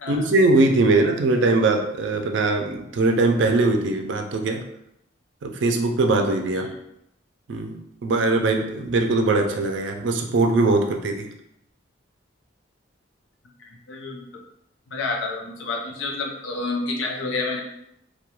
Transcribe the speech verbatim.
हाँ। उनसे हुई थी मेरे ना थोड़े टाइम बाद, अ, पता, थोड़े टाइम पहले हुई थी बात तो क्या, तो फेसबुक पे बात हुई थी यार। हम्म, ब- अरे भाई, मेरे को तो बड़ा अच्छा लगा यार, वो सपोर्ट भी बहुत करती थी। मुझे भी मतलब मजा आता था उनसे बात, उनसे मतलब अ, उनकी क्लासेस वगैरह में